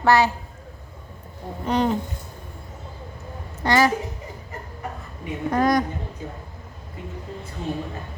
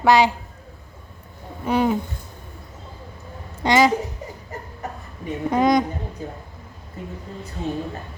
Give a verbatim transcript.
ไปอืมอ่ะอ่ะ